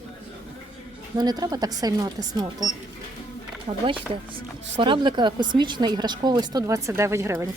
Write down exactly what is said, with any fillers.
Ну не треба так сильно тиснути. От бачите, кораблик космічний, іграшковий, сто двадцять дев'ять гривень.